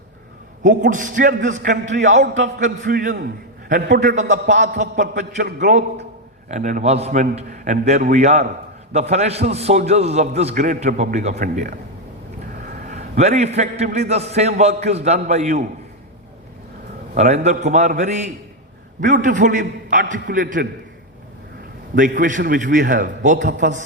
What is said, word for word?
who could steer this country out of confusion and put it on the path of perpetual growth and advancement. And there we are, the financial soldiers of this great Republic of India. Very effectively, the same work is done by you. Arindar Kumar very beautifully articulated the equation which we have, both of us